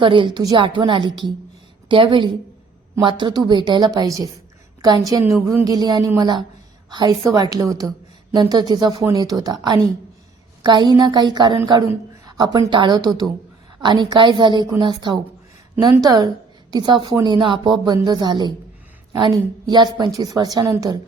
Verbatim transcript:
करेल तुझी आठवण आली की. त्यावेळी मात्र तू भेटायला पाहिजेस. कांचन निघून गेली आणि मला हायसं वाटलं होतं. नंतर तिचा फोन येत होता आणि काही ना काही कारण काढून आपण टाळत होतो आणि काय झालंय कुणास ठाऊक. नंतर तिचा फोन येणं आपोआप बंद झाले आणि याच पंचवीस वर्षानंतर